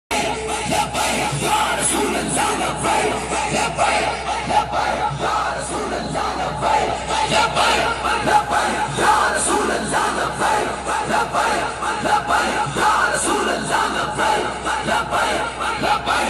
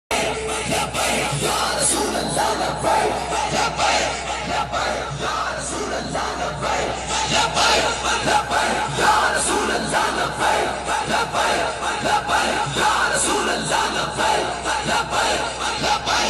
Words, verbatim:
(no speech)